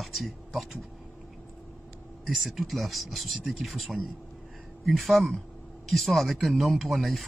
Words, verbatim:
quartier, partout. Et c'est toute la, la société qu'il faut soigner. Une femme qui sort avec un homme pour un iPhone,